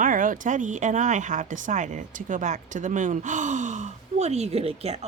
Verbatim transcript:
Tomorrow, Teddy and I have decided to go back to the moon. What are you gonna get?